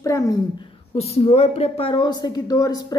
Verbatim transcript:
para mim. O Senhor preparou os seguidores para